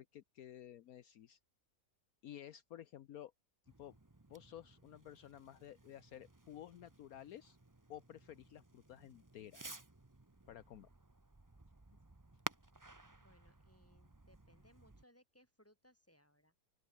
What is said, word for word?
que, que me decís. Y es, por ejemplo, tipo, ¿vos sos una persona más de, de hacer jugos naturales o preferís las frutas enteras para comer? Bueno, y depende mucho de qué fruta sea, ¿verdad?